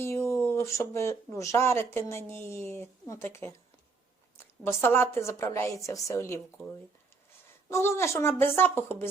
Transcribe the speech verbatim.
щоб ну, жарити на ній, ну таке. Бо салат заправляється все олівкою. Ну, головне, що вона без запаху, без